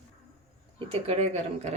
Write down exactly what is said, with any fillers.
इथे कढई गरम करायची.